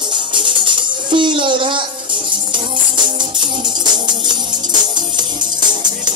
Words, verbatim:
นี่เลยนะฮะ